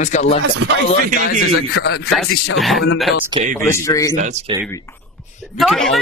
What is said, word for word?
It's got left. Oh, look, guys, there's a cr crazy show in the middle of the street. That's K B.